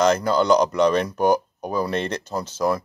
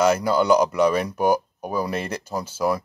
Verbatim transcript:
Hey, not a lot of blowing, but I will need it time to time.